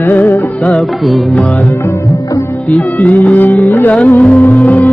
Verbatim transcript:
sapu mal titian